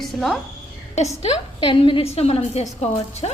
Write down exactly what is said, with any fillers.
లో just ten minutes లో మనం చేసుకోవచ్చు.